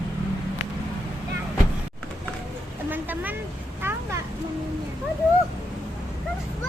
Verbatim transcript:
Teman-teman tahu nggak menunya? Aduh.